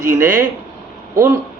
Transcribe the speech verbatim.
जी ने उन